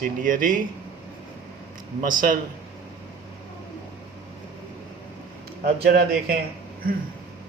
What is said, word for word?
Ciliary muscle. अब जरा देखें